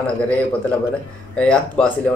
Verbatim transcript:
නගරයේ පොත ලබන යත් බාසිලෝන